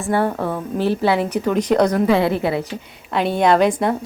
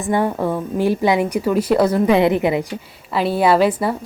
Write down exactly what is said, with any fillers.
ना मील प्लॅनिंगची थोडीशी अजून तयारी करायची आणि यावेळेस ना